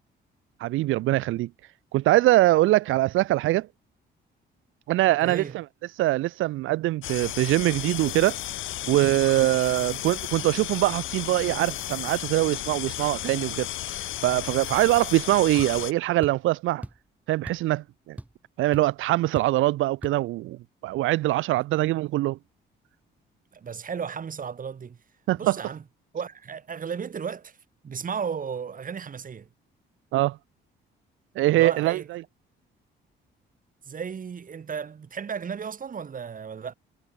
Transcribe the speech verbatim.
حبيبي ربنا يخليك. كنت عايز اقول لك على اسالك على حاجه. انا انا ايه. لسه لسه لسه مقدم في في جيم جديد وكده. وكنت كنت اشوفهم بقى حاطين بقى ايه، عارف، سماعات وكده، ويسمعوا بيسمعوا اغاني وكده. ف- ف- فعايز اعرف بيسمعوا ايه، او ايه الحاجه اللي المفروض اسمعها. فاهم، بحيث انك يعني فاهم اللي هو تحمس العضلات بقى وكده، و- واعد العشر عدات اجيبهم كلهم. بس حلو احمس العضلات دي. بص يا عم، هو اغلبيه الوقت بيسمعوا اغاني حماسيه. اه. ايه اللي هي هو لا ايه، زي. زي انت بتحب اجنبي اصلا ولا ولا لا؟